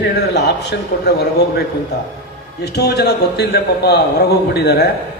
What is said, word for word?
ಹೇಳಿದ್ರಲ್ಲ ಆಪ್ಷನ್ ಕೊಟ್ಟರೆ ಹೊರಗೋಗ್ಬೇಕು ಅಂತ, ಎಷ್ಟೋ ಜನ ಗೊತ್ತಿಲ್ಲದೆ ಪಾಪ ಹೊರಗೋಗ್ಬಿಟ್ಟಿದ್ದಾರೆ.